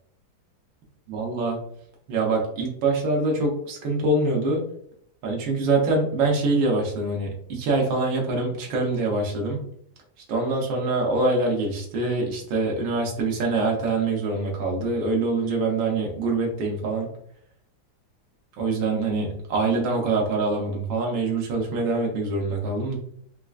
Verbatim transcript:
Valla ya bak, ilk başlarda çok sıkıntı olmuyordu. Hani çünkü zaten ben şey diye başladım, hani iki ay falan yaparım çıkarım diye başladım. İşte ondan sonra olaylar gelişti. İşte üniversite bir sene ertelenmek zorunda kaldı. Öyle olunca ben de hani gurbetteyim falan. O yüzden hani aileden o kadar para alamadım falan. Mecbur çalışmaya devam etmek zorunda kaldım.